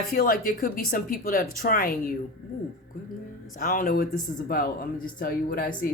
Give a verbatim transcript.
I feel like there could be some people that are trying you. Ooh, goodness. I don't know what this is about. I'm gonna just tell you what I see.